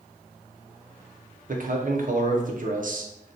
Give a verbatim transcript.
The cut and color of the dress